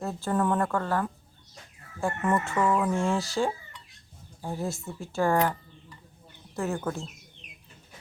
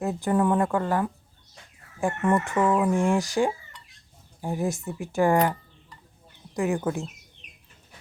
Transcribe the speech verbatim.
এর জন্য মনে করলাম এক মুঠো নিয়ে এসে রেসিপিটা তৈরি করি।